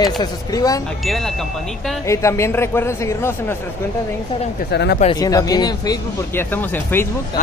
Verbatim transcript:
se suscriban, activen la campanita y también recuerden seguirnos en nuestras cuentas de Instagram que estarán apareciendo y también aquí en Facebook, porque ya estamos en Facebook.